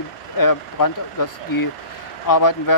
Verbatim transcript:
Brand, dass die Arbeiten werden